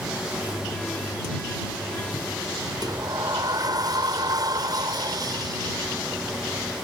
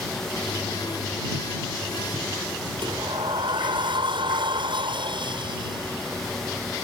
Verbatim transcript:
(no speech)